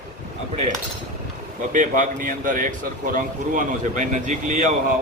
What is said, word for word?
આપણે બબે ભાગની અંદર એક સરખો રંગ પૂરવાનો છે. ભાઈ નજીક લઈ આવો. હા